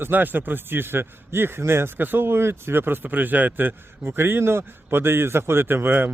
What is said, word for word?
значно простіше. Їх не скасовують, ви просто приїжджаєте в Україну, подаєте, заходите в